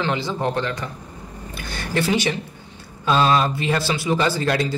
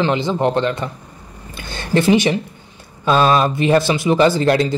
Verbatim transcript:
knowledge of Bhav Padartha. Definition. Uh, we have some slokas regarding this